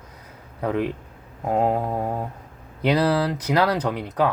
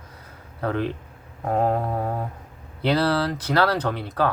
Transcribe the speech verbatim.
자, 우리 어 얘는 지나는 점이니까